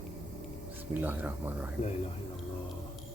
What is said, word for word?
Bismillahirrahmanirrahim. La ilahe illallah.